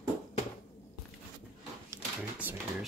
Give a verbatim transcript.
Alright, so here's